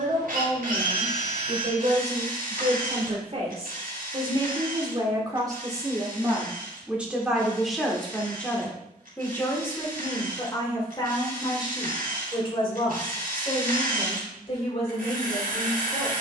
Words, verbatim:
little old man, with a rosy, good-tempered face, was making his way across the sea of mud which divided the shows from each other. "Rejoice with me, for I have found my sheep, which was lost," so moved him that he was in danger of being spoiled.